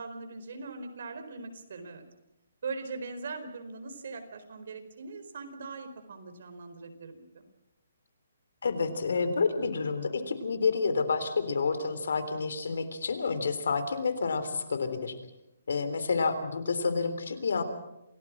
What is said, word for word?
yararlanabileceğini örneklerle duymak isterim, evet. Böylece benzer bir durumda nasıl yaklaşmam gerektiğini sanki daha iyi kafamda canlandırabilirim gibi. Evet, e, böyle bir durumda ekip lideri ya da başka biri ortamı sakinleştirmek için önce sakin ve tarafsız kalabilir. E, mesela burada sanırım küçük bir yanlış